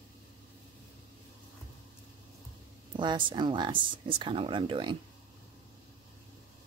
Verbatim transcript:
Less and less is kind of what I'm doing.